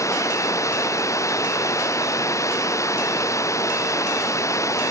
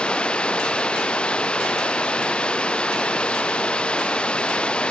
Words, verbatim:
(no speech)